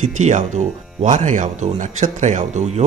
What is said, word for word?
ತಿಥಿ ಯಾವುದು, ವಾರ ಯಾವುದು, ನಕ್ಷತ್ರ ಯಾವುದು,